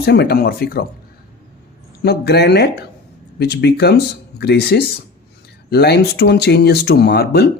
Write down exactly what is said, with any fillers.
a metamorphic crop. Now granite, which becomes grasses, limestone changes to marble,